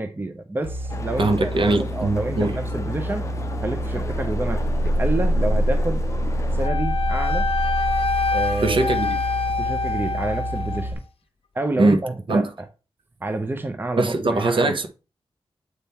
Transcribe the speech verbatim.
جديده. بس لو انت فهمتك يعني او لو انت في نفس البوزيشن خليك في شركتك قدامك الا لو هتاخد سالري اعلى في الشركه آه، الجديده. في شركه جديده على نفس البوزيشن، او لو انت امم فهمتك. هتترقى على بوزيشن اعلى بس برضه طب يعني هسألك مثلا. سؤال